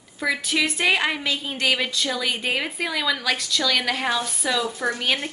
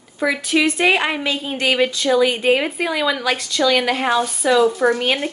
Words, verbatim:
For Tuesday, I'm making David chili. David's the only one that likes chili in the house, so for me and the